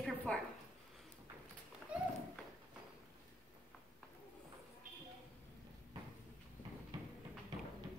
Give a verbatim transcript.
perform.